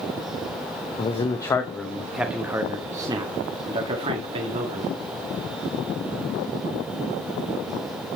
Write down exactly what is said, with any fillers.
I was in the chart room with Captain Carter, Snap, and Doctor Frank Van Vogen.